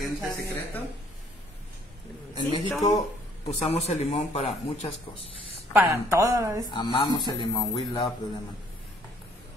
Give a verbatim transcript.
Agente secreto. En sí, México usamos el limón para muchas cosas. Para Am todo. ¿Ves? Amamos el limón. We love the lemon.